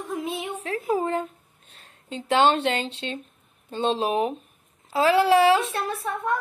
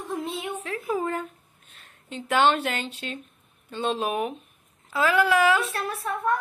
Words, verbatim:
Dormiu. Segura. Então, gente, Lolo. Oi, Lolo. Estamos só